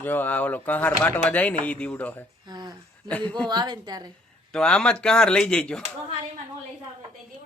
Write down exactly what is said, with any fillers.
જો આ ઓલો કહાર બાટવા જાય ને ઈ દીવડો હે. હા નવી બહુ આવે ને ત્યારે તો આમ જ કહાર લઈ જઈજો. કહાર એમાં નો લઈ જાવ તો